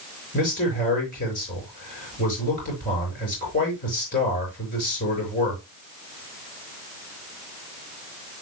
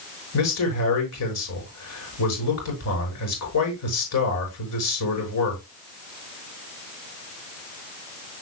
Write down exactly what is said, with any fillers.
Mister Harry Kinsell was looked upon as quite a star for this sort of work.